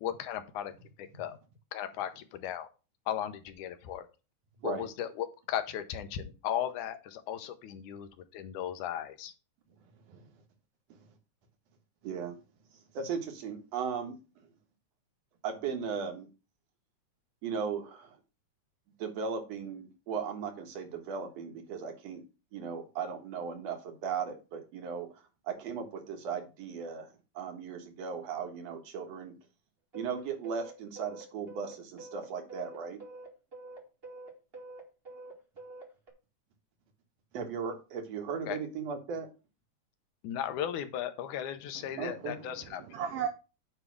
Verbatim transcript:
what kind of product you pick up, what kind of product you put down, how long did you get it for, what right. was the what got your attention. All that is also being used within those eyes. Yeah, that's interesting. Um, I've been, um, you know, developing. Well, I'm not going to say developing because I can't. You know, I don't know enough about it. But you know, I came up with this idea um, years ago. How you know children, you know, get left inside of school buses and stuff like that, right? Have you ever have you heard okay. of anything like that? Not really, but okay, let's just say that okay. that does happen.